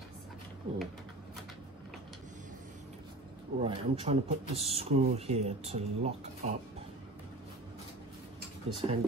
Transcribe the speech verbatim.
Hmm. Right, I'm trying to put the screw here to lock up this handle.